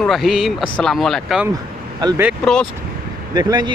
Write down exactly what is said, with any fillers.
रहीम अस्सलाम वालेकुम अलबेक प्रोस्ट देख लें जी।